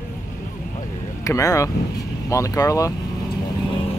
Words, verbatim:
Camaro, Monte Carlo.